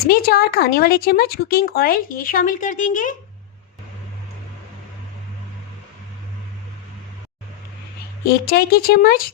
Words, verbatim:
इसमें चार खाने वाले चम्मच कुकिंग ऑयल ये शामिल कर देंगे। एक चाय की चम्मच